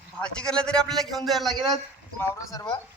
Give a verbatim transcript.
भाजी करायला तरी आपल्याला घेऊन जायला लागेल मावरा सर्व.